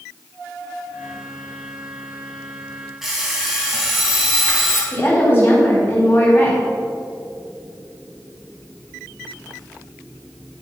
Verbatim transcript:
The other was younger and more erect.